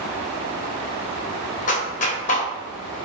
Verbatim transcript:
(no speech)